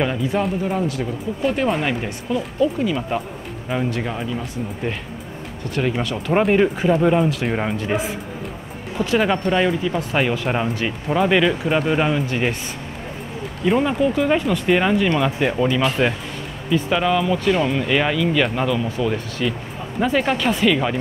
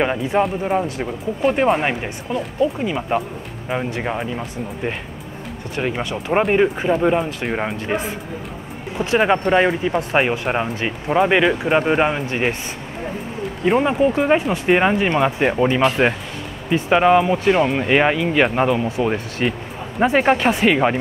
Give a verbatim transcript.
リザーブドラウンジということで、ここではないみたいです。この奥にまたラウンジがありますので、そちら行きましょう。トラベルクラブラウンジというラウンジです。こちらがプライオリティパス採用したラウンジ、トラベルクラブラウンジです。いろんな航空会社の指定ラウンジにもなっております。ビスタラはもちろんエアインディアなどもそうですし、なぜかキャセイがあります。